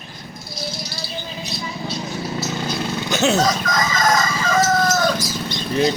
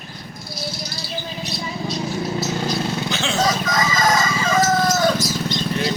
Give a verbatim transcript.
ये